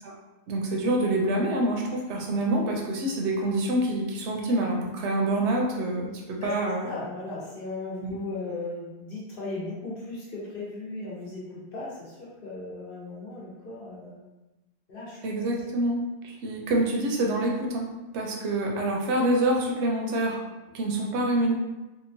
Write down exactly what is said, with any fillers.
Ah, donc c'est dur de les blâmer, hein, moi je trouve personnellement, parce qu'aussi c'est des conditions qui qui sont optimales, hein. Pour créer un burn-out, heu, tu peux Bah, c'est pas, heu ça, voilà, si on mmh. vous, heu, dit de travailler beaucoup plus que prévu et on vous écoute pas, c'est sûr qu'à un moment le corps, heu, lâche, quoi. Exactement. Puis comme tu dis, c'est dans l'écoute, hein, parce que alors faire des heures supplémentaires qui ne sont pas rémun